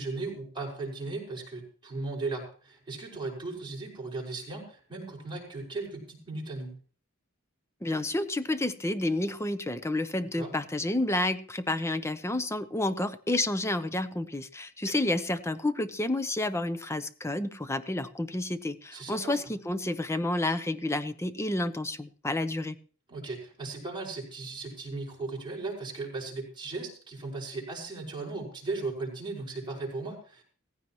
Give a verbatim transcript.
déjeuner ou après le dîner parce que tout le monde est là. Est-ce que tu aurais d'autres idées pour regarder ce lien, même quand on n'a que quelques petites minutes à nous? Bien sûr, tu peux tester des micro-rituels, comme le fait de D'accord? partager une blague, préparer un café ensemble ou encore échanger un regard complice. Tu sais, il y a certains couples qui aiment aussi avoir une phrase code pour rappeler leur complicité. C'est En sympa soi, ce ça. qui compte, c'est vraiment la régularité et l'intention, pas la durée. Ok, ah, c'est pas mal ces petits, ces petits micro-rituels là parce que bah, c'est des petits gestes qui font passer assez naturellement au petit-déj ou après le dîner, donc c'est parfait pour moi.